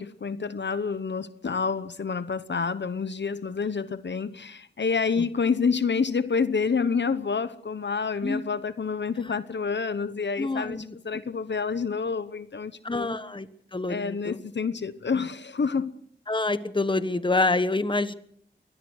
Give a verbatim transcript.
ficou internado no hospital semana passada, uns dias, mas ele já tá bem. E aí, coincidentemente, depois dele, a minha avó ficou mal, e minha Hum. avó tá com noventa e quatro anos, e aí, sabe, tipo, Nossa. será que eu vou ver ela de novo? Então, tipo, Ai, que é dolorido. nesse sentido. Ai, que dolorido. Ai, eu imagino.